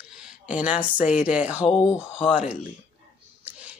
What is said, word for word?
And I say that wholeheartedly.